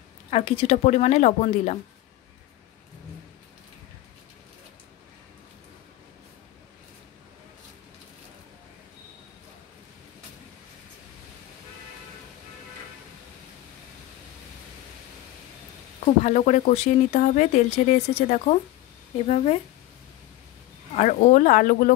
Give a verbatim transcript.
আর কিছুটা পরিমাণে লবণ দিলাম। খুব ভালো করে কষিয়ে নিতে হবে। তেল ছেড়ে এসেছে দেখো এভাবে। আর ওল আলুগুলো